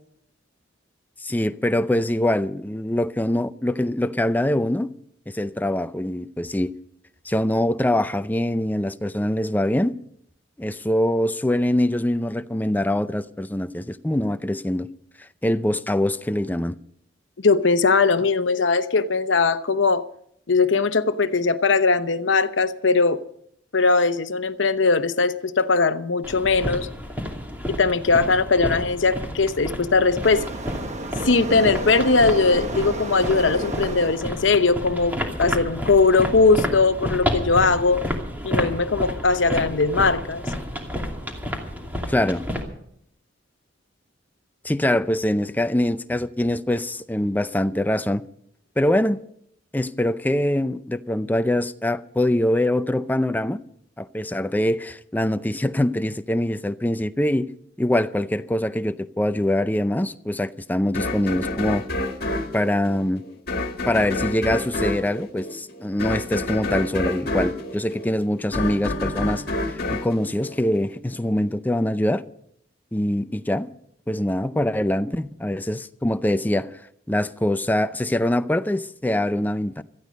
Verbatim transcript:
Sí, pero pues igual, lo que uno, lo que, lo que habla de uno es el trabajo. Y pues sí, si uno trabaja bien y a las personas les va bien, eso suelen ellos mismos recomendar a otras personas y así es como uno va creciendo. El voz a voz que le llaman. Yo pensaba lo mismo y sabes que pensaba como, yo sé que hay mucha competencia para grandes marcas, pero, pero a veces un emprendedor está dispuesto a pagar mucho menos y también qué bacano que haya una agencia que esté dispuesta a después, sin tener pérdidas, yo digo como ayudar a los emprendedores en serio, como hacer un cobro justo por lo que yo hago y no irme como hacia grandes marcas. Claro. Sí, claro, pues en ese, ca- en ese caso tienes pues em, bastante razón. Pero bueno, espero que de pronto hayas ah, podido ver otro panorama, a pesar de la noticia tan triste que me dijiste al principio. Y igual cualquier cosa que yo te pueda ayudar y demás, pues aquí estamos disponibles como para, mm, para ver si llega a suceder algo, pues no estés como tal sola. Igual, yo sé que tienes muchas amigas, personas y conocidos que en su momento te van a ayudar. Y, y ya, pues nada, para adelante. A veces, como te decía, las cosas, se cierra una puerta y se abre una ventana.